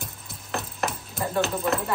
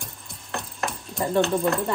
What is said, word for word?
Kita dulu buat